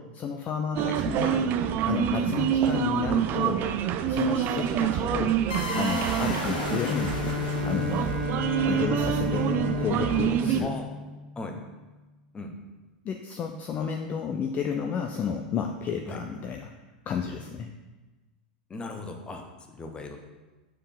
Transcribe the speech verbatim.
そのファーマー会社で夏の期間になるとその人たちをあのある程度あの移動させて報告する。はい。うん。で そ, その面倒を見てるのがそのまあペーターみたいな感じですね。なるほど。あ、了解でございます。